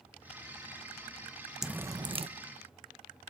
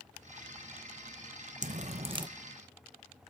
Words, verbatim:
(no speech)